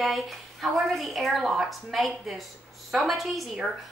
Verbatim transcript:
However, the airlocks make this so much easier